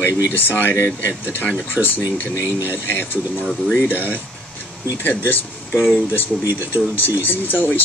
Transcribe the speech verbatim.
We decided at the time of christening to name it after the margarita. We've had this bow, this will be the third season. And it's always